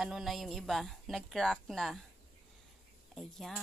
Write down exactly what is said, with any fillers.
ano na yung iba, nag-crack na. Ayan.